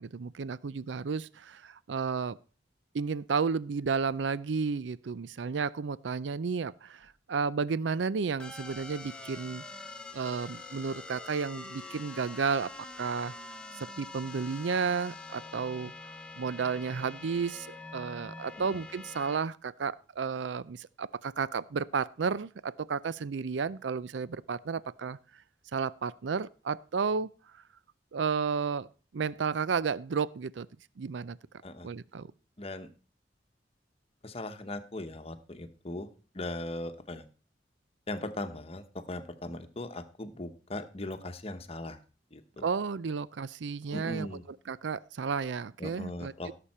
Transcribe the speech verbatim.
gitu. Mungkin aku juga harus, eee, ingin tahu lebih dalam lagi gitu. Misalnya aku mau tanya nih, ap eee, bagian mana nih yang sebenarnya bikin, eee, menurut Kakak yang bikin gagal? Apakah sepi pembelinya atau modalnya habis, eee, atau mungkin salah Kakak, eee, mis apakah Kakak berpartner atau Kakak sendirian? Kalau misalnya berpartner apakah salah partner atau, eee, mental Kakak agak drop gitu atau gimana tuh, Kak? Heeh, Boleh tahu? dan kesalahan aku ya waktu itu, da apa ya, yang pertama, toko yang pertama itu aku buka di lokasi yang salah, gitu. Oh, di lokasinya yang Mhm. menurut Kakak salah ya? Oke, Heeh, lok lanjut.